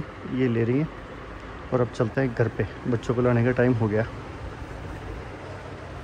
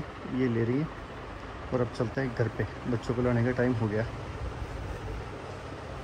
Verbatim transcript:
ये ले रही है। और अब चलते हैं घर पे, बच्चों को लाने का टाइम हो गया।